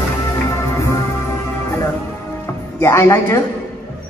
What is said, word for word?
Dạ ai nói trước?